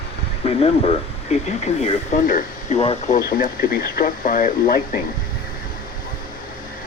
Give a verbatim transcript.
Remember, if you can hear thunder, you are close enough to be struck by lightning.